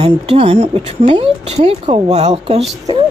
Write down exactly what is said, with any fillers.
I'm done, which may take a while because there's